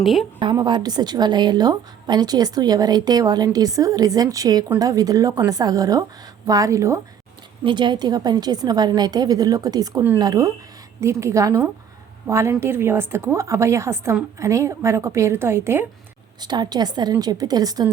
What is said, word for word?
గ్రామ వార్డు సచివాలయాల్లో పనిచేస్తూ ఎవరైతే వాలంటీర్స్ రిజైన్ చేయకుండా విధుల్లో కొనసాగారో వారిలో నిజాయితీగా పనిచేసిన వారిని అయితే విధుల్లోకి తీసుకున్నారు. దీనికి గాను వాలంటీర్ వ్యవస్థకు అభయహస్తం అనే మరొక పేరుతో అయితే స్టార్ట్ చేస్తారని చెప్పి తెలుస్తుంది.